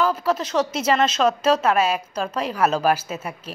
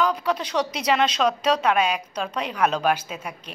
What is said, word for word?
সব কথা সত্যি জানা সত্ত্বেও তারা একতরফাই ভালোবাসতে থাকে।